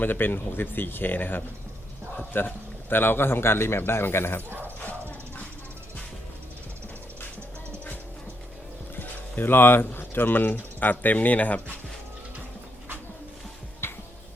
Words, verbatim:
มันจะเป็น หกสิบสี่เค นะครับจะแต่เราก็ทำการรีแมปได้เหมือนกันนะครับเดี๋ยวรอจนมันอัดเต็มนี่นะครับ